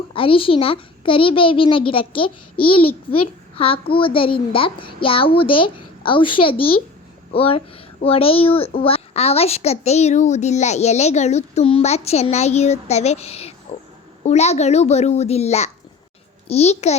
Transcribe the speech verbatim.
ಅರಿಶಿನ, ಕರಿಬೇವಿನ ಗಿಡಕ್ಕೆ ಈ ಲಿಕ್ವಿಡ್ ಹಾಕುವುದರಿಂದ ಯಾವುದೇ ಔಷಧಿ ಹೊಡೆಯುವ ಅವಶ್ಯಕತೆ ಇರುವುದಿಲ್ಲ. ಎಲೆಗಳು ತುಂಬ ಚೆನ್ನಾಗಿರುತ್ತವೆ, ಹುಳಗಳು ಬರುವುದಿಲ್ಲ. ಈ